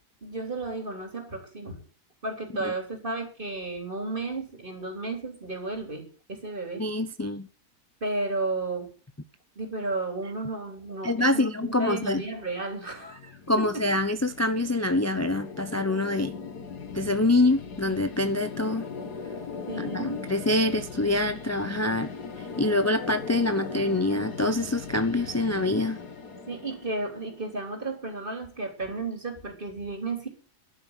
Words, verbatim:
Yo se lo digo, no se aproxima, porque todavía usted sabe que en un mes, en dos meses, devuelve ese bebé, Sí, sí. pero, di, pero uno no, no Es piensa vacilón cómo en la se, vida real. cómo se dan esos cambios en la vida, ¿verdad? Pasar uno de, de ser un niño, donde depende de todo, Sí, a crecer, estudiar, trabajar, y luego la parte de la maternidad, todos esos cambios en la vida. sí, y que, y que sean otras personas las que dependen de usted, porque si bien es